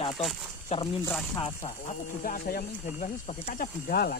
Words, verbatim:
atau cermin raksasa. Atau juga ada yang mengidentifikasi sebagai kaca Benggala.